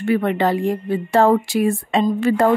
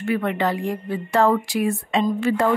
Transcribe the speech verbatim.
भी मत डालिए विदाउट चीज़ एंड विदाउट